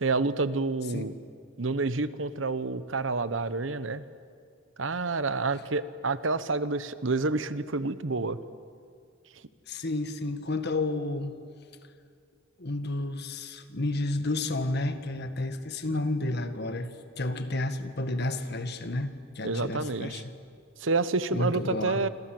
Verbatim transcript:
Tem a luta do, Sim. do Neji contra o cara lá da aranha, né? Cara, aque- aquela saga do, do Exame Chunin foi muito boa. Sim, sim. Quanto ao um dos ninjas do som, né? Que eu até esqueci o nome dele agora. Que é o que tem as- o poder das flechas, né? Que atira as flechas. Exatamente. Você assistiu Muito Naruto até boa.